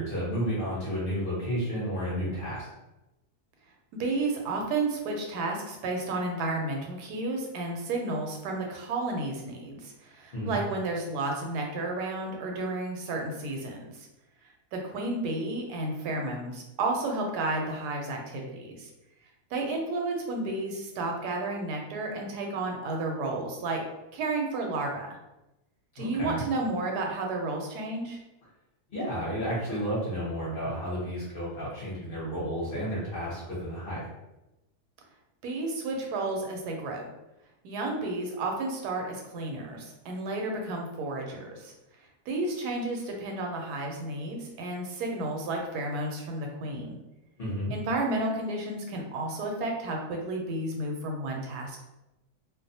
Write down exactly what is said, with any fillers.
to moving on to a new location or a new task? Bees often switch tasks based on environmental cues and signals from the colony's needs, like Hmm. when there's lots of nectar around or during certain seasons. The queen bee and pheromones also help guide the hive's activities. They influence when bees stop gathering nectar and take on other roles, like caring for larvae. Do you want Okay. to know more about how their roles change? Yeah, I'd actually love to know more about how the bees go about changing their roles and their tasks within the hive. Bees switch roles as they grow. Young bees often start as cleaners and later become foragers. These changes depend on the hive's needs and signals like pheromones from the queen. Hmm. Environmental conditions can also affect how quickly bees move from one task.